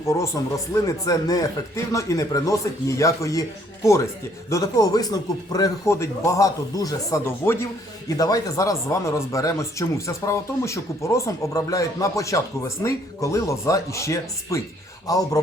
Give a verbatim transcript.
Поросом рослини це неефективно і не приносить ніякої користі. До такого висновку приходить багато дуже садоводів. І давайте зараз з вами розберемось, чому. Вся справа в тому, що купоросом обробляють на початку весни, коли лоза іще спить. А